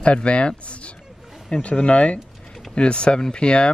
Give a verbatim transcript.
advanced into the night. It is seven p m